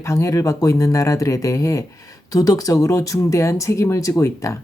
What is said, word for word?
방해를 받고 있는 나라들에 대해 도덕적으로 중대한 책임을 지고 있다.